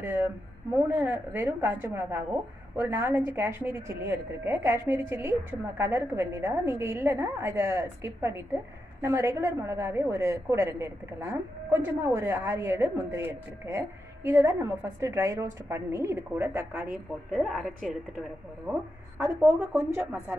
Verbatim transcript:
மூணு வெறும் காஞ்ச மிளகாவும் ஒரு நாலஞ்சு காஷ்மீரி சில்லியும் எடுத்திருக்கேன். காஷ்மீரி சில்லி சும்மா கலருக்கு வேண்டிதான், நீங்கள் இல்லைன்னா அதை ஸ்கிப் பண்ணிவிட்டு நம்ம ரெகுலர் மிளகாவே ஒரு கூட ரெண்டு எடுத்துக்கலாம். கொஞ்சமாக ஒரு ஆறு ஏழு முந்திரி எடுத்திருக்கேன். இதை தான் நம்ம ஃபஸ்ட்டு ட்ரை ரோஸ்ட் பண்ணி இது கூட தக்காளியும் போட்டு அரைச்சி எடுத்துகிட்டு வர போகிறோம். அது போக கொஞ்சம் மசாலா